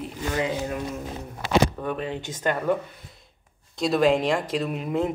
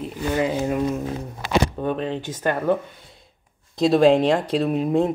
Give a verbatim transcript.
non è, non, dovevo registrarlo. Chiedo venia, chiedo umilmente